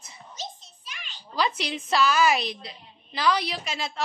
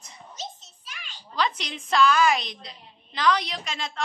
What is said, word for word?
What's inside? No, you cannot